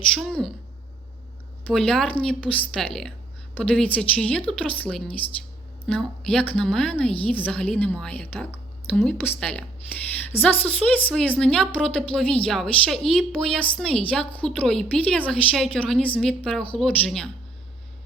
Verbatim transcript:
Чому? Полярні пустелі. Подивіться, чи є тут рослинність? Ну, як на мене, її взагалі немає, так? Тому і пустеля. Застосуй свої знання про теплові явища і поясни, як хутро і пір'я захищають організм від переохолодження.